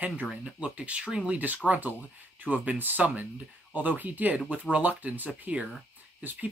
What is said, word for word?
Hendren looked extremely disgruntled to have been summoned, although he did, with reluctance, appear. His people